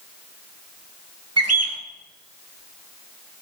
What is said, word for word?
(no speech)